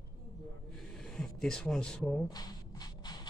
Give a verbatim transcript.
This one, so